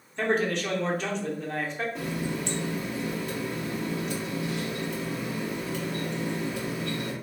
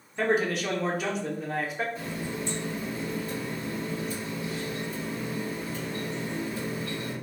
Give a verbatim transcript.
Pemberton is showing more judgment than I expected.